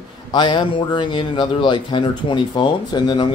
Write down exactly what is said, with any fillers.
I am ordering in another like ten or twenty phones, and then I'm